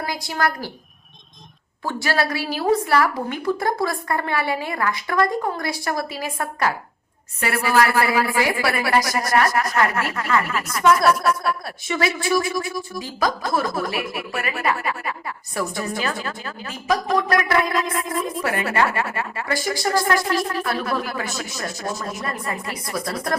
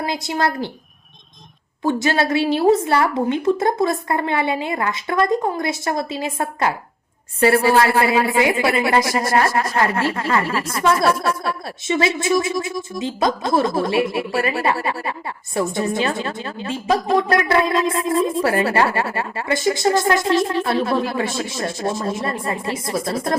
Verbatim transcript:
करण्याची मागणी. पूज्यनगरी न्यूजला भूमिपुत्र पुरस्कार मिळाल्याने राष्ट्रवादी काँग्रेसच्या वतीने सत्कार. सर्व वारकऱ्यांचे परंडा शहरात हार्दिक हार्दिक स्वागत. शुभेच्छुक दीपक थोरबोले परंडा. सौजन्य Deepak motor driving school Paranda. प्रशिक्षणासाठी अनुभवी प्रशिक्षक व महिलांसाठी स्वतंत्र